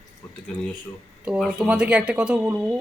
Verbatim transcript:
প্রত্যেককে নিয়ে এসো। তো তোমাদেরকে একটা কথা বলবো,